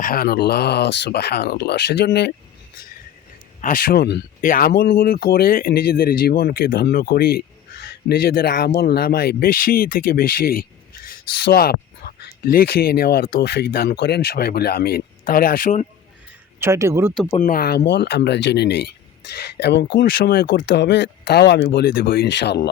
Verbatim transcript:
সুবহানাল্লাহ সুবহানাল্লাহ। সেজন্যে আসুন এই আমলগুলি করে নিজেদের জীবনকে ধন্য করি, নিজেদের আমল নামায় বেশি থেকে বেশি সওয়াব লিখে নেওয়ার তৌফিক দান করেন সবাই বলে আমিন। তাহলে আসুন ছয়টি গুরুত্বপূর্ণ আমল আমরা জেনে নিই এবং কোন সময় করতে হবে তাও আমি বলে দেব ইনশাআল্লাহ।